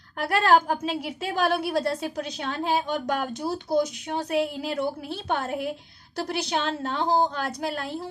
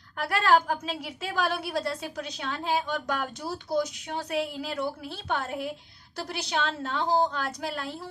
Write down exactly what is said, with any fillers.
अगर आप अपने गिरते बालों की वजह से परेशान हैं और बावजूद कोशिशों से इन्हें रोक नहीं पा रहे तो परेशान ना हो। आज मैं लाई हूँ